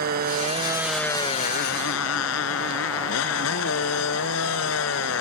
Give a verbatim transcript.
(no speech)